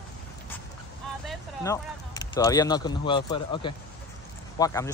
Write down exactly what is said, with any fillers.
Adentro, no. Afuera no. Todavía no han jugado afuera. Ok. Fuck, I'm just